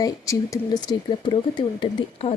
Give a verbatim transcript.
జీవితంలో శ్రీఘ్ర పురోగతి ఉంటుంది.